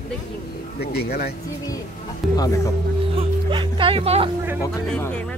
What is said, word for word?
เด็กหญิงเด็กหญิงอะไรชีวีอ่านหน่อยครับใกล้มากเลย